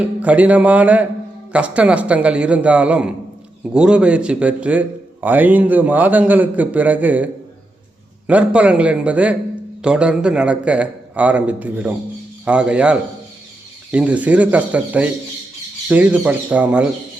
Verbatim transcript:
கடினமான கஷ்ட நஷ்டங்கள் இருந்தாலும் குரு பயிற்சி பெற்று ஐந்து மாதங்களுக்கு பிறகு நற்பலன்கள் என்பது தொடர்ந்து நடக்க ஆரம்பித்துவிடும். ஆகையால் இந்த சிறு கஷ்டத்தை பெரிதுபடுத்தாமல்